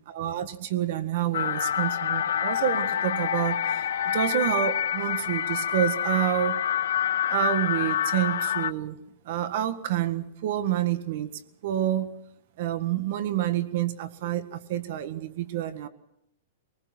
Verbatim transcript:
our attitude and how we respond to it. I also want to talk about it. Also, how want to discuss how how we tend to uh, how can poor management, poor um, money management affect, affect our individual and our